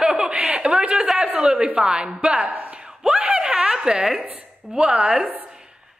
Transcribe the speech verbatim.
which was absolutely fine. But what had happened was